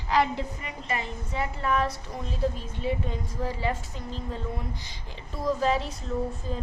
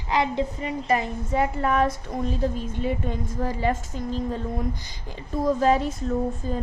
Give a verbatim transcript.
at different times. At last, only the Weasley twins were left singing alone to a very slow,